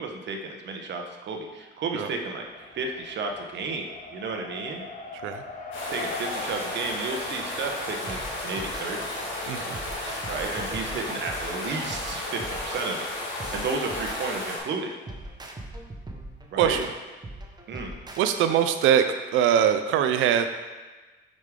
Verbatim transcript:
wasn't taking as many shots as Kobe. Kobe's yeah. taking like fifty shots a game. You know what I mean? True. Taking fifty shots a game. You'll see Steph taking maybe thirty. Mm-hmm. Right? And he's hitting at least fifty percent of it. And those are three pointers included. Right? Question. Mm. What's the most that uh, Curry had